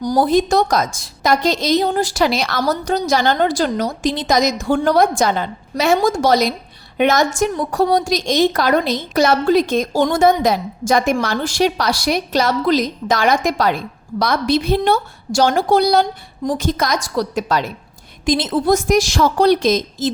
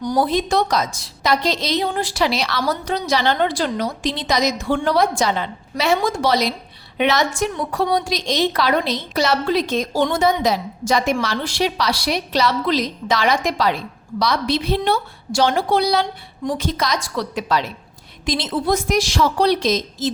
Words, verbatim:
মোহিত কাজ। তাকে এই অনুষ্ঠানে আমন্ত্রণ জানানোর জন্য তিনি তাদের ধন্যবাদ জানান। মেহমুদ বলেন, রাজ্যের মুখ্যমন্ত্রী এই কারণেই ক্লাবগুলিকে অনুদান দেন যাতে মানুষের পাশে ক্লাবগুলি দাঁড়াতে পারে বা বিভিন্ন জনকল্যাণমুখী কাজ করতে পারে। তিনি উপস্থিত সকলকে ঈদ